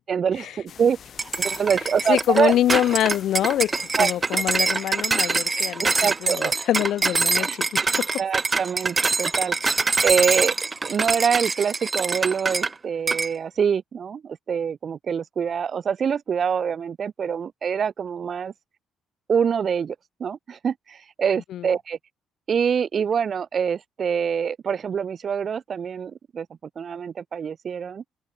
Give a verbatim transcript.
Haciéndole sí, haciéndole o sea, Sí, como un niño más, ¿no? De que como como el hermano mayor que anda siempre Exacto. abrazando a los hermanos chiquitos. Exactamente, total. Eh, no era el clásico abuelo, este, así, ¿no? Este, como que los cuida o sea, sí los cuidaba, obviamente, pero era como más uno de ellos, ¿no? Este, Ujú. y y bueno, este, por ejemplo, mis suegros también desafortunadamente fallecieron.